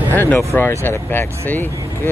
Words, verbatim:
I didn't know Ferraris had a back seat. Good.